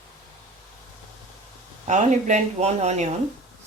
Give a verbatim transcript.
I only blend one onion